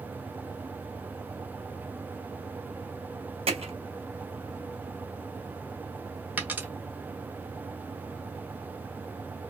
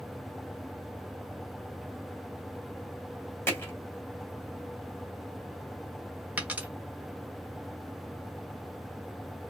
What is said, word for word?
(no speech)